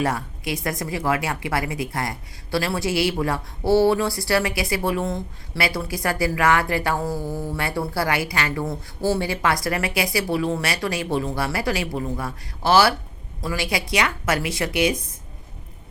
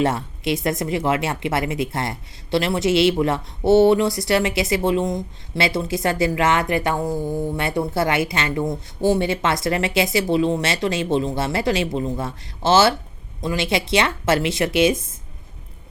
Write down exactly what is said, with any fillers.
बोला कि इस तरह से मुझे गॉड ने आपके बारे में दिखाया, तो उन्होंने मुझे यही बोला, ओ नो सिस्टर मैं कैसे बोलूँ, मैं तो उनके साथ दिन रात रहता हूँ, मैं तो उनका राइट हैंड हूँ, वो मेरे पास्टर है, मैं कैसे बोलूँ, मैं तो नहीं बोलूँगा मैं तो नहीं बोलूँगा और उन्होंने क्या किया, परमेश्वर के इस